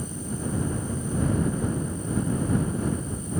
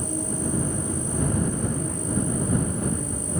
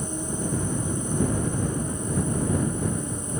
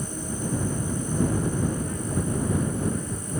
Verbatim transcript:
(no speech)